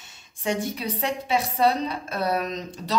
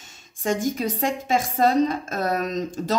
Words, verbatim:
Ça dit que cette personne, euh, dans